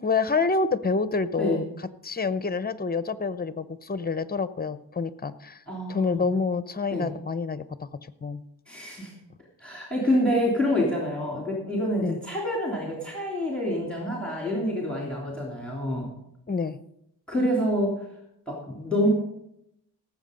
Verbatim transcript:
왜 할리우드 배우들도 네. 같이 연기를 해도 여자 배우들이 막 목소리를 내더라고요. 보니까 돈을 아 너무 차이가 네. 많이 나게 받아가지고. 아니 근데 그런 거 있잖아요. 그 이거는 이제 네. 차별은 아니고 차이를 인정하라 이런 얘기도 많이 나오잖아요. 네. 그래서 막 너무